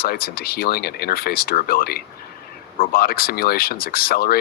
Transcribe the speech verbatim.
insights into healing and interface durability. Robotic simulations accelerate